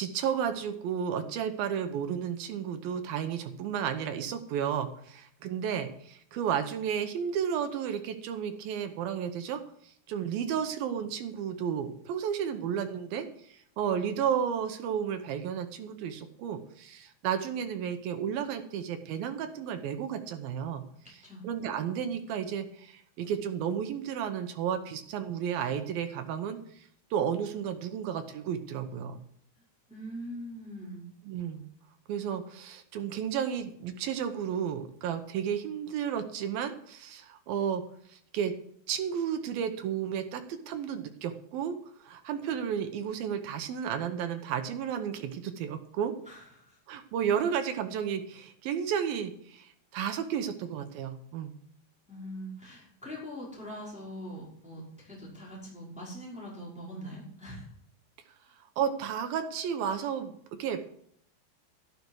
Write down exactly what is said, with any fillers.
지쳐 가지고 어찌할 바를 모르는 친구도 다행히 저뿐만 아니라 있었고요. 근데 그 와중에 힘들어도 이렇게 좀 이렇게 뭐라 그래야 되죠? 좀 리더스러운 친구도 평상시에는 몰랐는데 어 리더스러움을 발견한 친구도 있었고 나중에는 왜 이렇게 올라갈 때 이제 배낭 같은 걸 메고 갔잖아요. 그쵸. 그런데 안 되니까 이제 이게 좀 너무 힘들어하는 저와 비슷한 무리의 아이들의 가방은 또 어느 순간 누군가가 들고 있더라고요. 음. 음. 그래서 좀 굉장히 육체적으로 그러니까 되게 힘들었지만 어 이게 친구들의 도움의 따뜻함도 느꼈고 한편으로는 이 고생을 다시는 안 한다는 다짐을 하는 계기도 되었고 뭐 여러 가지 감정이 굉장히 다 섞여 있었던 것 같아요. 음. 음. 그리고 돌아와서 뭐 그래도 다 같이 뭐 맛있는 거라도 먹었나요? 어 다 같이 와서 이렇게